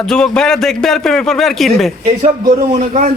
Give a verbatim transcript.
যুবক ভাইরা দেখবে আর প্রেমে পড়বে আর কিনবে। এইসব গরু মনে করেন